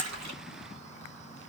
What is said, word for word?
(no speech)